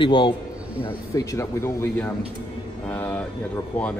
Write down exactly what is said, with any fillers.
Well, you know, featured up with all the um, uh, you know, the requirements.